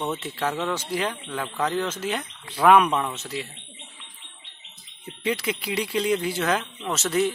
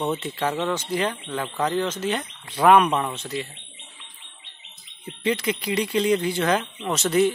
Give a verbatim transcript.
बहुत ही कारगर औषधि है, लाभकारी औषधि है, रामबाण औषधि है। पेट के कीड़ी के लिए भी जो है औषधि